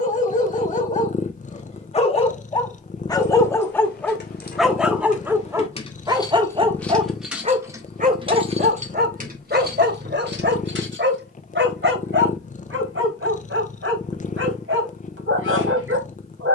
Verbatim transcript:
(no speech)